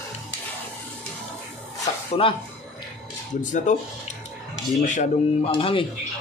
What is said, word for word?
Sakto na. Goods na to. Di masyadong maanghang eh.